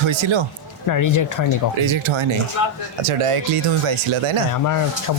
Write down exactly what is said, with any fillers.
হয়েছিল না, রিজেক্ট হয়নি কখনো। রিজেক্ট হয় নাই? আচ্ছা, ডাইরেক্টলি তুমি পাইছিলে তাই না? আমার সব